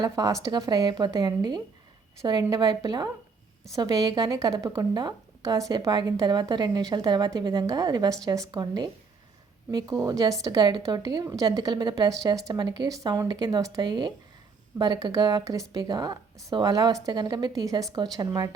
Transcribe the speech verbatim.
చాలా ఫాస్ట్గా ఫ్రై అయిపోతాయండి. సో రెండు వైపులా సో వేయగానే కదపకుండా కాసేపు ఆగిన తర్వాత రెండు నిమిషాల తర్వాత ఈ విధంగా రివర్స్ చేసుకోండి. మీకు జస్ట్ గరిటెతోటి జంతికల మీద ప్రెస్ చేస్తే మనకి సౌండ్ కింద వస్తాయి, బరకగా క్రిస్పీగా. సో అలా వస్తే కనుక మీరు తీసేసుకోవచ్చు అనమాట.